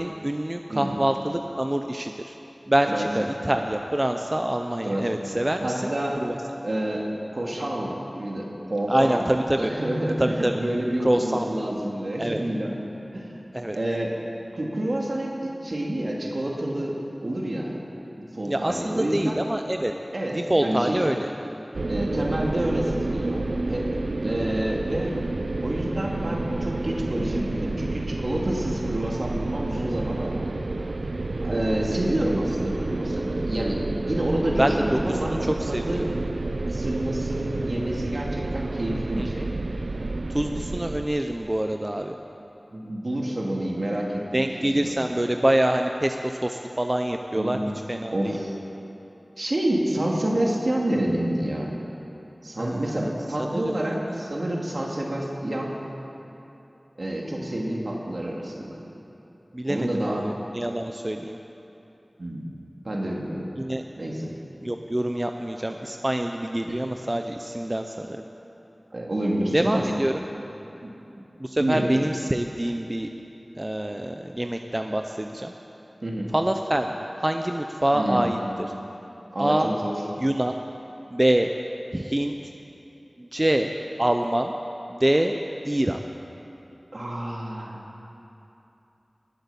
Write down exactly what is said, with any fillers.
ünlü kahvaltılık hamur işidir? Belçika, İtalya, Fransa, Almanya. Evet. Evet, sever misin? Hatta e, croissant bir de. Aynen, tabii tabii. Tabii tabii. Böyle bir Croissant. lazım bile. Evet. Evet. E, kruvasan hep şeyli ya, çikolatalı olur ya. Ya aslında o değil yüzden, ama evet. Evet, default yani hali şey, öyle. E, temelde öyle satılıyor. Hep, e, ve o yüzden ben çok geç barışabilirim. Çünkü çikolatasız kruvasan bulmam uzun zaman aldı. E, seviyorum aslında kruvasanı. Yani yine onu da ben de dokusunu çok seviyorum. Isırması, yemesi gerçekten keyifli bir şey. Tuzlusunu öneririm bu arada abi. Bulursam alayım, merak ettim. Denk gelirsen böyle bayağı hani pesto soslu falan yapıyorlar. Hiç fena of. değil. Şey, San Sebastian neredeydi ya? San, mesela tatlı sanırım, olarak sanırım San Sebastian e, çok sevdiğim tatlılar arasında. Bilemedim abi. Ne yalan söyleyeyim. Hmm. Ben de yine neyse. Yok, yorum yapmayacağım. İspanya gibi geliyor ama sadece isimden sanırım. E, olabilir. Devam ediyorum. Bu sefer benim sevdiğim bir e, yemekten bahsedeceğim. Hı hı. Falafel hangi mutfağa hı. aittir? A. Yunan, B. Hint, C. Alman, D. İran. Aa.